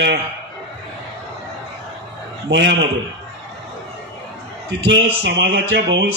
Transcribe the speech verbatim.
मळ्यामध्ये तिथं समाजाच्या बहु